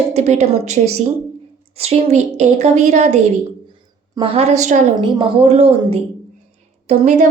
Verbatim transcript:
శక్తిపీఠం వచ్చేసి శ్రీ ఏకవీరాదేవి మహారాష్ట్రలోని మహోర్లో ఉంది. తొమ్మిదవ